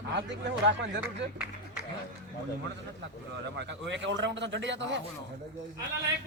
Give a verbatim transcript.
હાર્દિકને હું રાખવાની જરૂર છે? એક ઓલરાઉન્ડર તો જડી જતો છે.